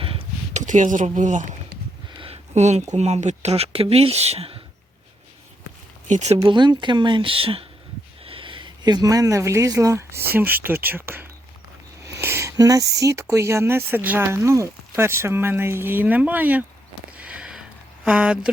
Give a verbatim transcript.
Тут я зробила лунку, мабуть, трошки більше. І цибулинки менше. І в мене влізло сім штучок. На сітку я не саджаю. Ну, перше, в мене її немає. А